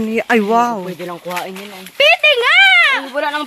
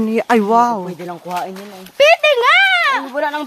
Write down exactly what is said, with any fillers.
Ay, wow. Pwede lang kuhain yun eh. Pwede nga! Ay, wala nang